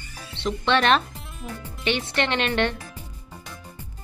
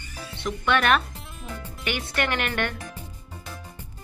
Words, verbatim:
സൂപ്പറാ. ടേസ്റ്റ് എങ്ങനെയുണ്ട്?